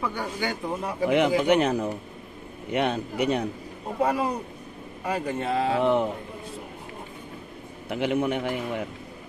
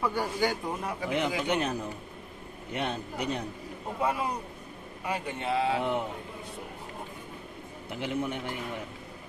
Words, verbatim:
Pag ganito, nakakadito. Ayan, pag ganyan, o. Oh. Yan, ganyan. O paano? Ah, ganyan. Oo. Oh. Tanggalin mo na kayong wire.